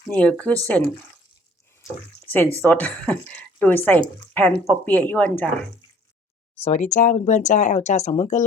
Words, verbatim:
นี่ก็คือเส้นเส้นสด โดยใส่แผ่นปอเปี๊ยะยวนจ้ะสวัสดีจ้าเพื่อนๆจ้าแอลจ้าสองเมืองกัน